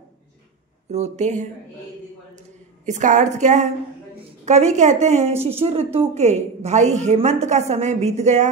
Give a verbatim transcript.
रोते हैं। इसका अर्थ क्या है? कवि कहते हैं शिशिर ऋतु के भाई हेमंत का समय बीत गया,